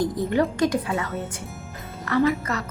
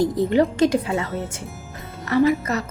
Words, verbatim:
এগুলো কেটে ফেলা হয়েছে। আমার কাকু